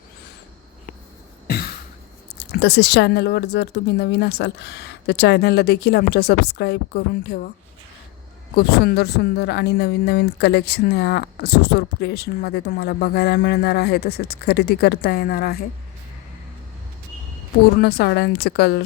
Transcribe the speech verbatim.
तसेच चॅनलवर जर तुम्ही नवीन असाल तर चॅनलला देखील आमच्या सबस्क्राईब करून ठेवा. खूप सुंदर सुंदर आणि नवीन नवीन कलेक्शन ह्या सुस्वरूप क्रिएशनमध्ये तुम्हाला बघायला मिळणार आहे, तसेच खरेदी करता येणार आहे. पूर्ण साड्यांचे कलर